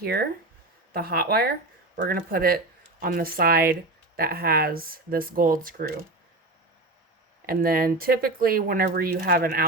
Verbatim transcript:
here, the hot wire, we're going to put it on the side that has this gold screw. And then typically whenever you have an out